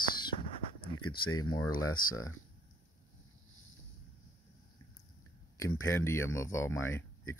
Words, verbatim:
you could say, more or less a compendium of all my